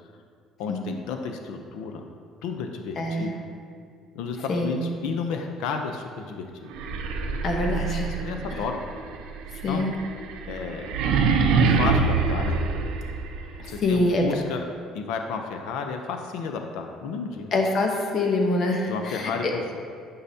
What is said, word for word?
onde tem tanta estrutura, tudo é divertido. É, Nos Estados Unidos, sim, ir no mercado é super divertido. é As verdade. crianças adoram. Então, Sim, é, é fácil adaptar, né? Você tem um sim, é, Fusca e vai para uma Ferrari, é facinho adaptar, no mesmo dia. é facílimo, De né? uma Ferrari para um Fusca.